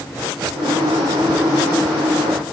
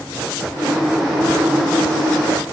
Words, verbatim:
(no speech)